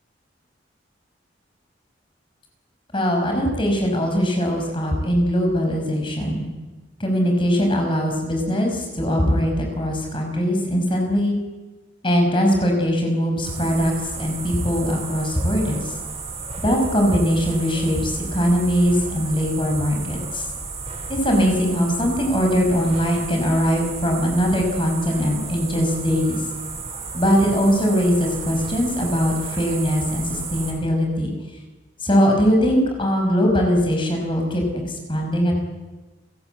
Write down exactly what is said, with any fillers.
Well, adaptation also shows up in globalization. Communication allows business to operate across countries instantly, and transportation moves products and people across borders. That combination reshapes economies and labor markets. It's amazing how something ordered online can arrive from another continent in just days. But it also raises questions about fairness and sustainability. So, do you think uh, globalization will keep expanding